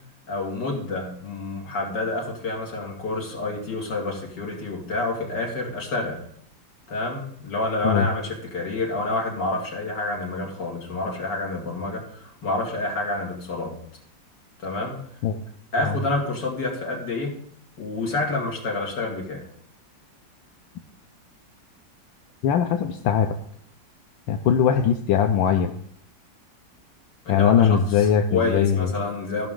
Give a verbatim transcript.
او مده محدده اخد فيها مثلا كورس اي تي وسايبر سيكيورتي وبتاع، وفي الاخر اشتغل. تمام. لو انا لو انا هعمل شيفت كارير، او انا واحد ما اعرفش اي حاجه عن المجال خالص، وما اعرفش اي حاجه عن البرمجه، وما اعرفش اي حاجه عن الاتصالات. تمام. اخد انا الكورسات ديت في قد ايه، وساعه لما اشتغل اشتغل بكام؟ دي على حسب استيعابك، يعني كل واحد ليه استيعاب معين. يعني اللي هو انا انا مش شخص زيك مش كويس زي مثلا زي